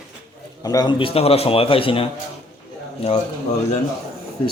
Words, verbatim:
আমরা এখন বিছনা করার সময় পাইছি না।